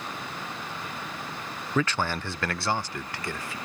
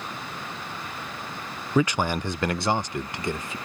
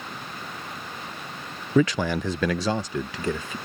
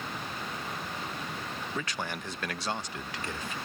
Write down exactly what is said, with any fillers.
Richland has been exhausted to get a few.